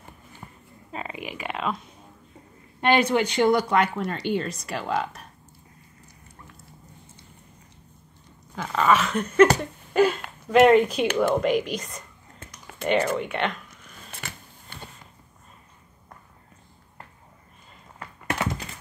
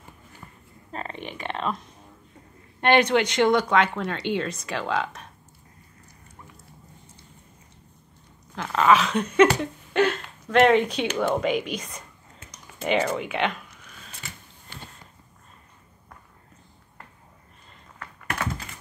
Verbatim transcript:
There you go. That is what she'll look like when her ears go up. Ah, very cute little babies. There we go.